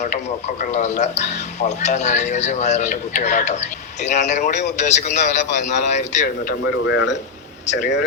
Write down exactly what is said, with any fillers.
ഓട്ടം പൊക്കമൊക്കെ ഉള്ള നല്ല വളർത്താൻ അനുയോജ്യമായ രണ്ട് കുട്ടികളാട്ടോ. ഈ രണ്ടിനും കൂടി ഉദ്ദേശിക്കുന്ന വില പതിനാലായിരത്തി എഴുന്നൂറ്റമ്പത് രൂപയാണ്. ചെറിയൊരു